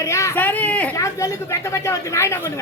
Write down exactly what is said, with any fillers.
சரி யார் சொல்லுக்கு பெத்த பெத்த வந்து நான் என்ன பண்ணுவேன்?